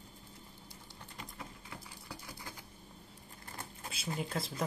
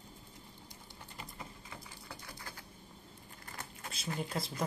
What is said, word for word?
باش ملي كتبدا